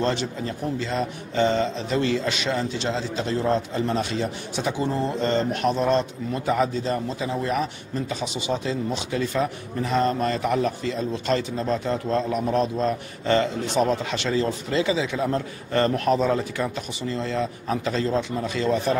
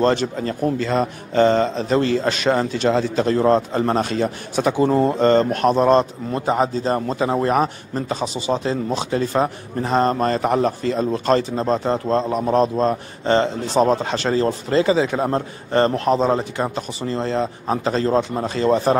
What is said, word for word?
واجب أن يقوم بها ذوي الشأن تجاه هذه التغيرات المناخية. ستكون محاضرات متعددة متنوعة من تخصصات مختلفة، منها ما يتعلق في وقاية النباتات والأمراض والإصابات الحشرية والفطرية، كذلك الأمر محاضرة التي كانت تخصني وهي عن التغيرات المناخية وأثرها